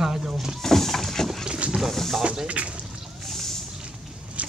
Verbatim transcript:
vô. To đấy.